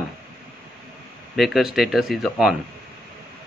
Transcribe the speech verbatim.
Breaker status is on.